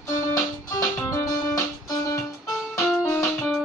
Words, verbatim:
(no speech)